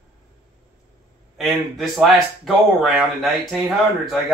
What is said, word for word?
And this last go around in the eighteen hundreds, they got